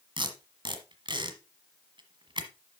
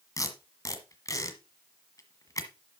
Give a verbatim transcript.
(no speech)